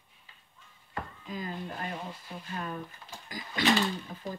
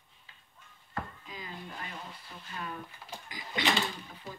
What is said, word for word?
And I also have a foot